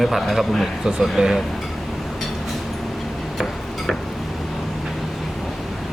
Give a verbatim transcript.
ไม่ผัดนะครับปลาหมึกสดๆเลยครับ